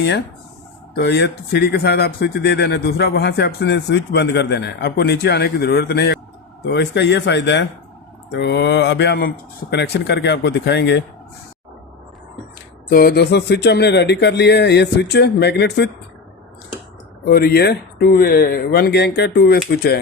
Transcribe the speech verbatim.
है तो ये सीढ़ी के साथ आप स्विच दे देना, दूसरा वहाँ से आपने स्विच बंद कर देना है, आपको नीचे आने की ज़रूरत नहीं है। तो इसका ये फ़ायदा है। तो अभी हम कनेक्शन करके आपको दिखाएंगे। तो दोस्तों स्विच हमने रेडी कर लिया है, ये स्विच है मैग्नेट स्विच और ये टू वे वन गैंग का टू वे स्विच है।